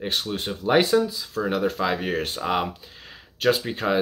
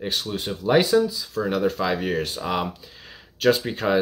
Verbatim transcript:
exclusive license for another five years, um, just because